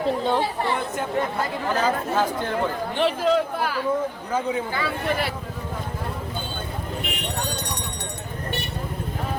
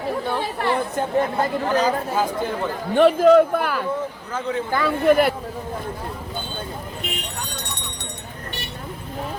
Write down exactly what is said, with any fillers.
কিনলো ঘোরাঘুরি